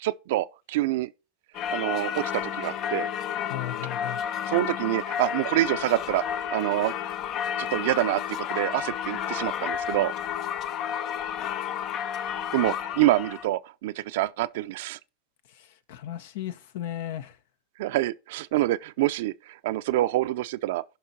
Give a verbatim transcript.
ちょっと急に、あの、落ちた時があって、その時に、あ、もうこれ以上下がったら、あの、ちょっと嫌だなっていうことで焦って売ってしまったんですけど、でも今見るとめちゃくちゃ上がってるんです。悲しいっすね。はい。なので、もし、あの、それをホールドしてたら、